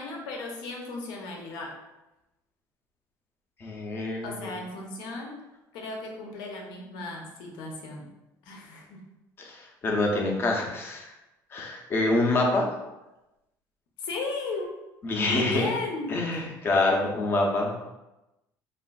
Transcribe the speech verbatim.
pero sí en funcionalidad. O sea, en Eh, función creo que cumple la misma situación. pero no tiene casas. Eh, ¿un mapa? Sí, muy Bien. bien. Claro, un mapa.